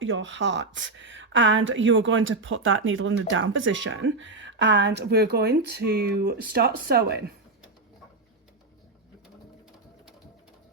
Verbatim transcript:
your heart, and you are going to put that needle in the down position, and we're going to start sewing.